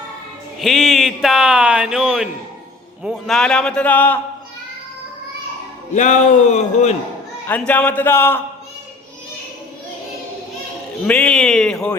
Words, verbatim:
ഹീതാനുൻ. നാലാമത്തതാ ലൗഹുൻ. അഞ്ചാമത്തതാ മിൽഹുൻ.